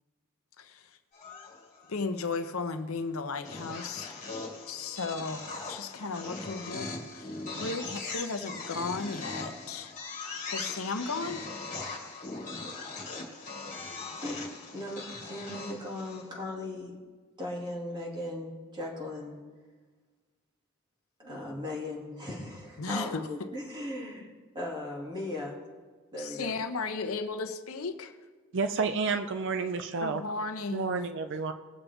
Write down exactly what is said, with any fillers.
being joyful and being the lighthouse. So just kind of looking who, who hasn't gone yet. Is Sam gone? No, Sam hasn't gone. Carly, Diane, Megan, Jacqueline, uh, Megan, uh, Mia. Sam, are you able to speak? Yes, I am. Good morning, Michelle. Good morning. Good morning, everyone.